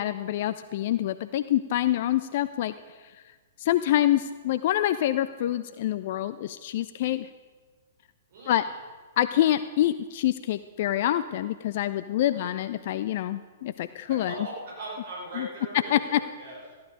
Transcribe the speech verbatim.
everybody else be into it, but they can find their own stuff. Like sometimes, like one of my favorite foods in the world is cheesecake, but I can't eat cheesecake very often because I would live on it if I, you know, if I could.